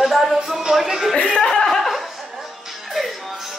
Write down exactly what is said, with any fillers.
Madami usang pork.